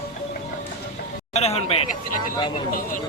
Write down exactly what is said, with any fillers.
Ada handbag.